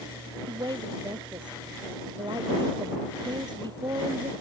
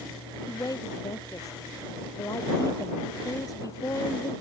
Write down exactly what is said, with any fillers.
Well, the breakfast, like internet first before even